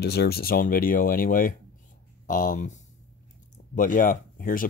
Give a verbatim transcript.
deserves its own video anyway. Um, but yeah, here's a